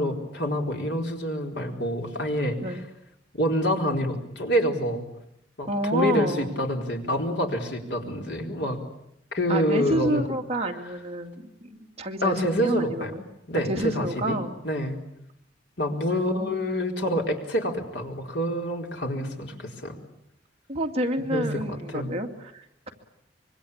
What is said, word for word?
변하고 이런 수준 말고 아예 네. 원자 단위로 쪼개져서 막 돌이 될 수 어. 있다든지 나무가 될 수 있다든지 막 아, 내 그거는 스스로가 아니면은 자기 아, 제 자신이요? 스스로가요. 아니면 아, 네, 제 제 자신이. 스스로가? 네. 막 물처럼 액체가 됐다고 막 그런 게 가능했으면 좋겠어요. 어, 재밌는 재밌을 것 같아요. 건데요?